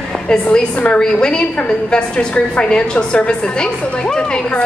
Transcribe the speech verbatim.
is Lisa Marie Winning from Investors Group Financial Services Incorporated. I'd also like to thank her